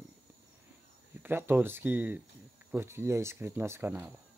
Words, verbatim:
E para todos que curtem e é inscrito no nosso canal.